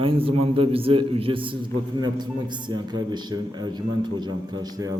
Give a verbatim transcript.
Aynı zamanda bize ücretsiz bakım yaptırmak isteyen kardeşlerim, Ercüment Hocam karşıya